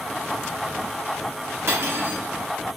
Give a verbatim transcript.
(no speech)